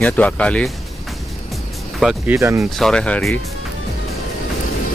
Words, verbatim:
Ya, dua kali pagi dan sore hari.